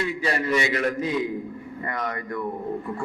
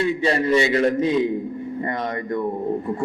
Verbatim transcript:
ವಿದ್ಯಾನಿಲಯಗಳಲ್ಲಿ ಇದು